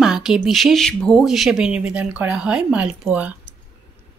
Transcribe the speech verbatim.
মাকে বিশেষ ভোগ হিসেবে নিবেদন করা হয় মালপোয়া।